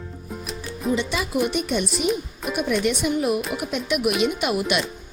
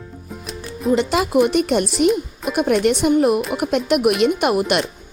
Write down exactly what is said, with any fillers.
ఉడత కోతి కలిసి ఒక ప్రదేశంలో ఒక పెద్ద గొయ్యను తవ్వుతారు.